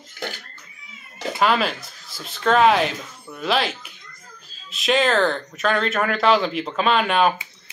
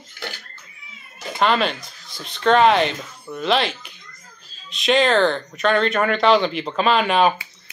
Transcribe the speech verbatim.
comment, subscribe, like, share. We're trying to reach one hundred thousand people. Come on now.